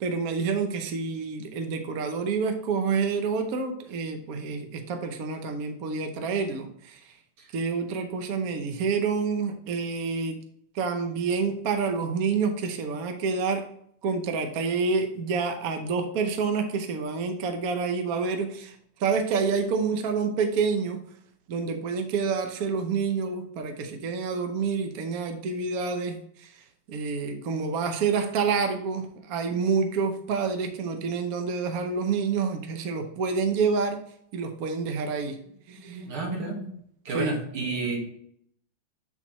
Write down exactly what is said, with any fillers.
pero me dijeron que si el decorador iba a escoger otro, eh, pues eh, esta persona también podía traerlo. ¿Qué otra cosa me dijeron? Eh, también para los niños que se van a quedar, contraté ya a dos personas que se van a encargar ahí. Va a haber, sabes que ahí hay como un salón pequeño donde pueden quedarse los niños para que se queden a dormir y tengan actividades. Eh, como va a ser hasta largo, hay muchos padres que no tienen dónde dejar los niños, entonces se los pueden llevar y los pueden dejar ahí. Ah, mira, qué Sí. buena. Y